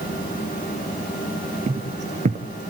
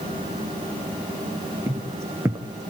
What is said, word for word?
(no speech)